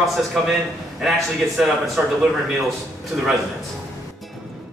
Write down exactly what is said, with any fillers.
process come in and actually get set up and start delivering meals to the residents.